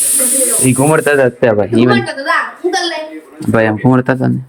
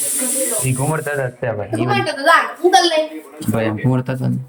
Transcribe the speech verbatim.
ઈ ઘુમડતા હતા ભાઈ ઈ ઘુમડતા હતા ઉગલ લે ભાઈ આમ ઘુમડતા હતા ને